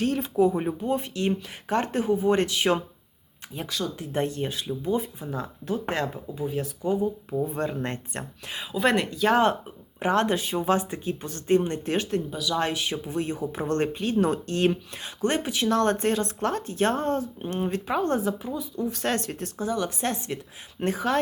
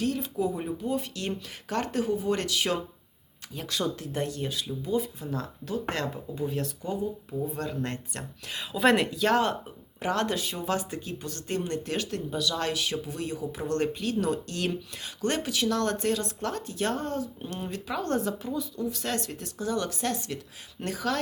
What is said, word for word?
біль, в кого любов. І карти говорять, що якщо ти даєш любов, вона до тебе обов'язково повернеться. Овени, я рада, що у вас такий позитивний тиждень. Бажаю, щоб ви його провели плідно. І коли я починала цей розклад, я відправила запрос у Всесвіт і сказала: Всесвіт, нехай